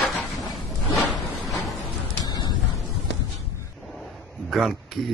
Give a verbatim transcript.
Ганки.